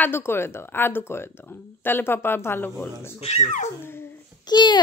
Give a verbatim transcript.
আদু করে দাও, আদু করে দাও, তাহলে পাপা ভালো বলবে। কি